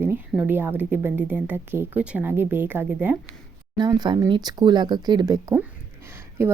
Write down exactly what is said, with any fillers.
ನೋಡಿ ಯಾವ ರೀತಿ ಬಂದಿದೆ ಅಂತ. ಕೇಕು ಚೆನ್ನಾಗಿ ಬೇಕ್ ಆಗಿದೆ. ನಾವು ಒಂದು ಫೈವ್ ಮಿನಿಟ್ಸ್ ಕೂಲ್ ಆಗೋಕ್ಕೆ ಇಡಬೇಕು.